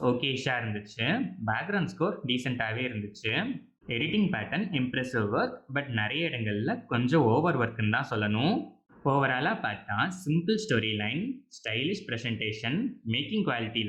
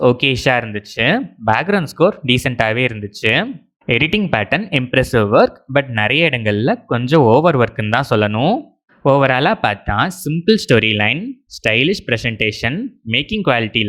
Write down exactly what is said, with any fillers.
ஓகேஷா இருந்துச்சு. Background score டீசெண்டாகவே இருந்துச்சு. Editing pattern impressive work, but நிறைய இடங்களில் கொஞ்சம் ஓவர் ஒர்க்குன்னு தான் சொல்லணும். ஓவராலாக பார்த்தா simple story line, stylish presentation, making quality